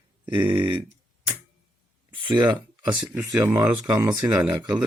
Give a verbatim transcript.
e, suya asitli suya maruz kalmasıyla alakalı.